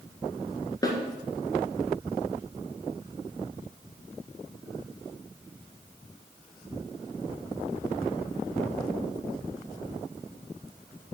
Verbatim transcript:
(no speech)